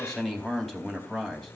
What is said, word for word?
us any harm to win a prize.